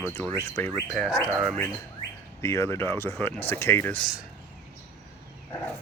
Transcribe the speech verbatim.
doing his favorite pastime, and the other dogs are hunting cicadas.